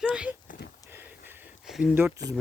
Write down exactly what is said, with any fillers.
bin dört yüz